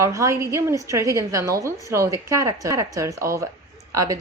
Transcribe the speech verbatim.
are highly demonstrated in the novel through the character, characters of Abed